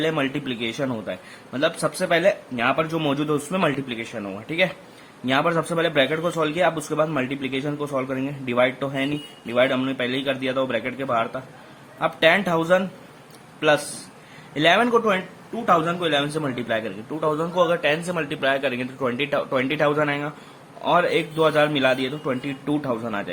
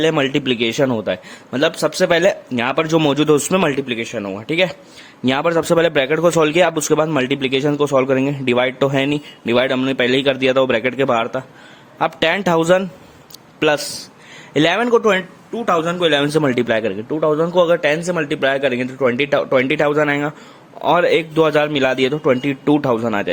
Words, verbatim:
पहले मल्टीप्लिकेशन होता है, मतलब सबसे पहले यहाँ पर जो मौजूद है उसमें मल्टीप्लिकेशन होगा, ठीक है। यहाँ पर सबसे पहले ब्रैकेट को सॉल्व किया, अब उसके बाद मल्टीप्लिकेशन को सॉल्व करेंगे। डिवाइड तो है नहीं, डिवाइड हमने पहले ही कर दिया था, वो ब्रैकेट के बाहर था। अब टेन थाउजेंड प्लस इलेवन को टू थाउजेंड को इलेवन से मल्टीप्लाई करेंगे, टू थाउजेंड को अगर टेन से मल्टीप्लाई करेंगे तो ट्वेंटी ट्वेंटी थाउजेंड आएगा, और एक दो हजार मिला दिए तो ट्वेंटी टू थाउजेंड आ जाएगा।